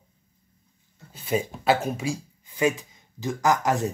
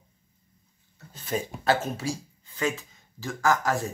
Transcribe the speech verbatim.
fait, accompli, fait de A à Z.